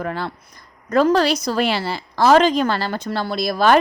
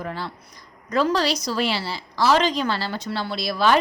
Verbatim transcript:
ரொம்பவே சுவையான, ஆரோக்கியமான மற்றும் நம்முடைய வாழ்